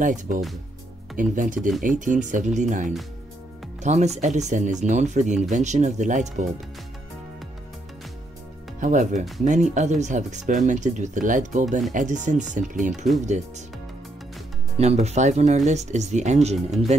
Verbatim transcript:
Light bulb, invented in eighteen seventy-nine. Thomas Edison is known for the invention of the light bulb. However, many others have experimented with the light bulb and Edison simply improved it. Number five on our list is the engine, invented